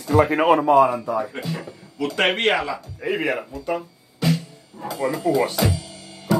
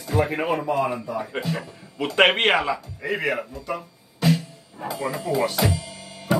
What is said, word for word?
Kylläkin on maanantai. Mutta ei vielä. Ei vielä, mutta voimme puhua siitä.